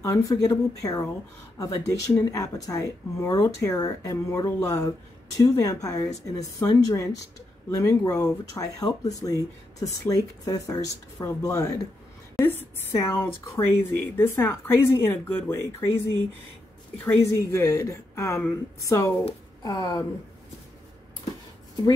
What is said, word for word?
Unforgettable Peril of Addiction and Appetite, Mortal Terror, and Mortal Love, two vampires in a sun-drenched lemon grove try helplessly to slake their thirst for blood. This sounds crazy. This sounds crazy in a good way. Crazy, crazy good. Um, so, um,